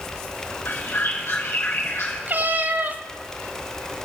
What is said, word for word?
(no speech)